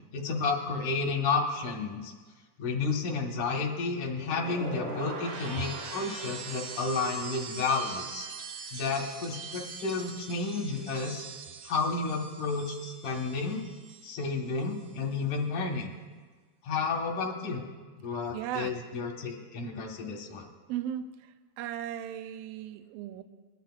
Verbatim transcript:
It's about creating options, reducing anxiety, and having the ability to make choices that align with values. That perspective changes how you approach spending, saving, and even earning. How about you? What Yeah. is your take in regards to this one? hmm I